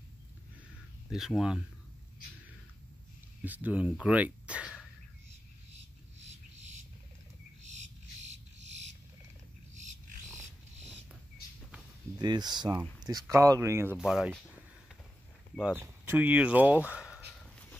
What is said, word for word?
This one is doing great. This um, this collard green is about a, about two years old.